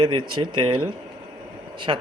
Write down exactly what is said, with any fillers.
দিয়ে দিচ্ছি তেল, সাথে